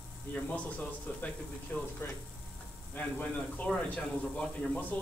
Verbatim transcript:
in your muscle cells to effectively kill its prey. And when uh, chloride channels are blocked in your muscle,